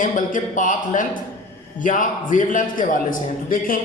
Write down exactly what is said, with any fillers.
बल्कि path length या wave length के हवाले से हैं। तो देखें